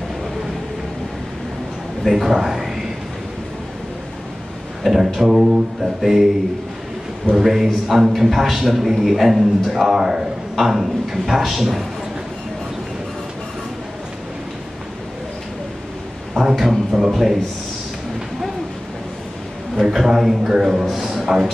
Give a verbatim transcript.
they cry and are told that they were raised uncompassionately and are uncompassionate. I come from a place where crying girls are